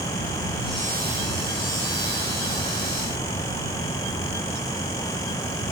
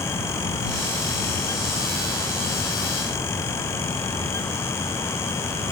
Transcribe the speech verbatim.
(no speech)